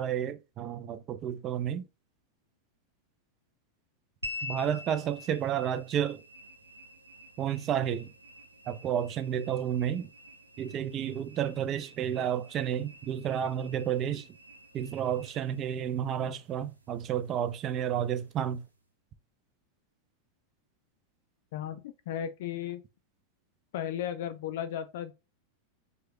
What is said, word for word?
आपको पूछता हूँ मैं, भारत का सबसे बड़ा राज्य कौन सा है? आपको ऑप्शन देता हूँ मैं, जैसे कि उत्तर प्रदेश पहला ऑप्शन है, दूसरा मध्य प्रदेश, तीसरा ऑप्शन है महाराष्ट्र और चौथा ऑप्शन है राजस्थान। जहाँ तक है कि पहले अगर बोला जाता